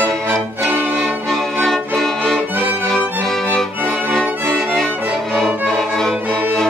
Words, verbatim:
(no speech)